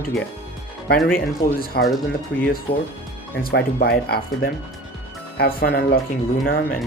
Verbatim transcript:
to get. Binary Enfold is harder than the previous four, and try to buy it after them. Have fun unlocking Lunam and